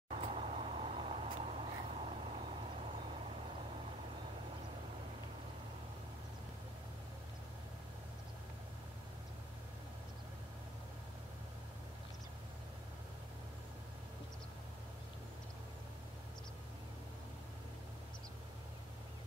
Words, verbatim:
(no speech)